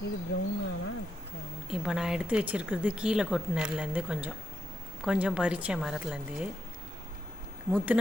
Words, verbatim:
இது ப்ரௌனானா இப்போ நான் எடுத்து வச்சுருக்கிறது கீழே கொட்டினதுலேருந்து கொஞ்சம் கொஞ்சம் பறித்த மரத்துலேருந்து முத்துன